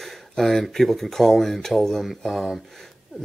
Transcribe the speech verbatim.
and people can call in and tell them um,